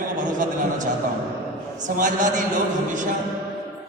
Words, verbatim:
को भरोसा दिलाना चाहता हूँ, समाजवादी लोग हमेशा